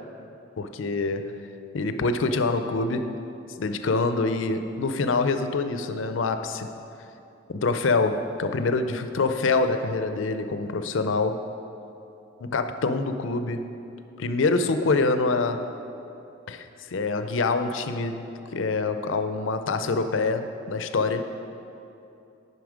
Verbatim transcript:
porque ele pôde continuar no clube, se dedicando e no final resultou nisso, né? No ápice. Um troféu, que é o primeiro troféu da carreira dele como profissional. Um capitão do clube. Primeiro sul-coreano a, é, a guiar um time é, a uma taça europeia na história.